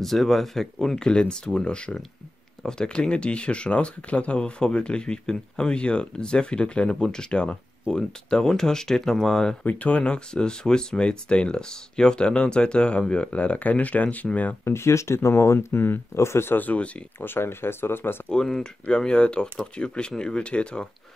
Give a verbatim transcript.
Silbereffekt und glänzt wunderschön. Auf der Klinge, die ich hier schon ausgeklappt habe, vorbildlich wie ich bin, haben wir hier sehr viele kleine bunte Sterne. Und darunter steht nochmal Victorinox Swiss Made Stainless. Hier auf der anderen Seite haben wir leider keine Sternchen mehr. Und hier steht nochmal unten Officer Susi. Wahrscheinlich heißt so das Messer. Und wir haben hier halt auch noch die üblichen Übeltäter.